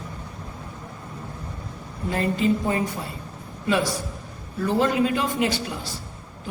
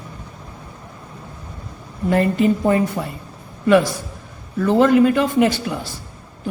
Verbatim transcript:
nineteen point five plus lower limit of next class